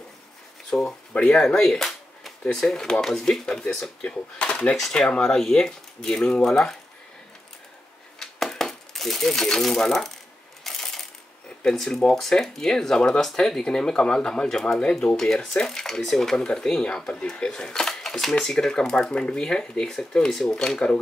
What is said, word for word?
सो बढ़िया है ना ये, तो इसे वापस भी रख दे सकते हो। नेक्स्ट है हमारा ये गेमिंग वाला, देखिए गेमिंग वाला पेंसिल बॉक्स है, ये ज़बरदस्त है दिखने में, कमाल धमाल जमाल है, दो पेयर से। और इसे ओपन करते हैं यहाँ पर देखते हैं, इसमें सीक्रेट कंपार्टमेंट भी है, देख सकते हो। इसे ओपन करोगे